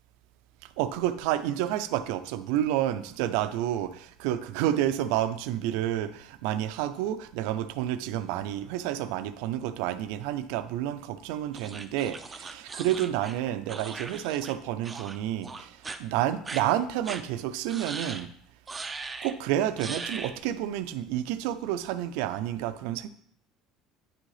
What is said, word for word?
어, 그거 다 인정할 수밖에 없어. 물론, 진짜 나도 그, 그- 그거에 대해서 마음 준비를 많이 하고, 내가 뭐 돈을 지금 많이, 회사에서 많이 버는 것도 아니긴 하니까, 물론 걱정은 되는데, 그래도 나는 내가 이제 회사에서 버는 돈이 나, 나한테만 계속 쓰면은 꼭 그래야 되나? 좀 어떻게 보면 좀 이기적으로 사는 게 아닌가 그런